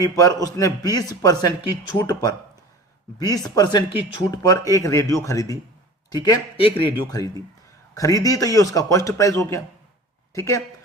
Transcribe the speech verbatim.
पर उसने बीस परसेंट की छूट पर बीस परसेंट की छूट पर एक रेडियो खरीदी, ठीक है, एक रेडियो खरीदी खरीदी तो ये उसका कॉस्ट प्राइस हो गया, ठीक है।